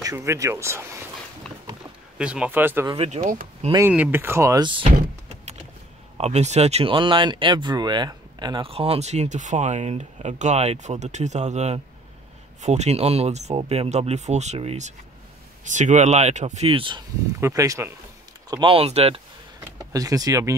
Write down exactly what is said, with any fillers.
videos. This is my first ever video, mainly because I've been searching online everywhere and I can't seem to find a guide for the two thousand fourteen onwards for B M W four series cigarette lighter fuse replacement, because my one's dead. As you can see, I've been